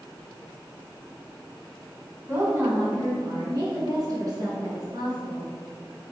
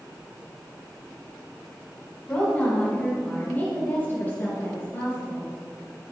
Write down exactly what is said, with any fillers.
Growing up on Earth, make the best of yourself as possible.